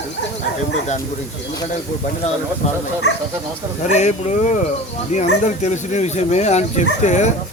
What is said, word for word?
దాని గురించి ఎందుకంటే ఇప్పుడు బండి రావాలంటే ప్రాబ్లం. సరే ఇప్పుడు మీ అందరికి తెలిసిన విషయమే అని చెప్తే